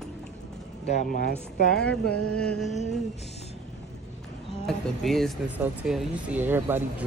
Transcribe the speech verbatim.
Got my Starbucks at the business hotel. You see everybody